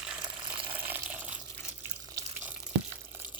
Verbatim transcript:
(no speech)